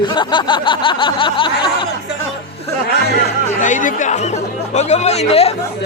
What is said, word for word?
Nainip ka. Huwag kang mainip.